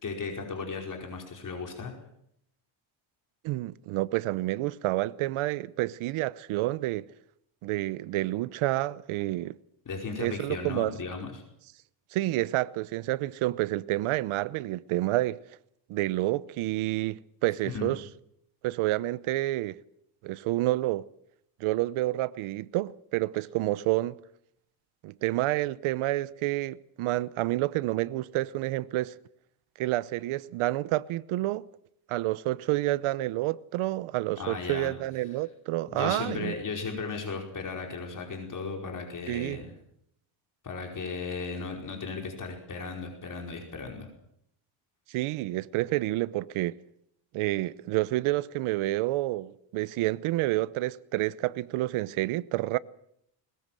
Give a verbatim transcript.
¿Qué, qué categoría es la que más te suele gustar? Mm, No, pues a mí me gustaba el tema de, pues sí, de acción, de, de, de lucha, eh, De ciencia eso es lo ficción, que ¿no? más, Digamos. sí, exacto, de ciencia ficción, pues el tema de Marvel y el tema de, de Loki, pues Ujú. esos, pues obviamente, eso uno lo, yo los veo rapidito, pero pues como son, el tema, el tema es que, man, a mí lo que no me gusta es un ejemplo, es que las series dan un capítulo, a los ocho días dan el otro, a los Ah, ocho días ya. dan el otro, Yo siempre, ay, yo siempre me suelo esperar a que lo saquen todo para que, sí. para que no, no tener que estar esperando, esperando y esperando. Sí, es preferible porque eh, yo soy de los que me veo, me siento y me veo tres, tres capítulos en serie. Trrr.